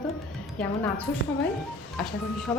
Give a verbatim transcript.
তো কেমন আছো সবাই? আশা করি সবাই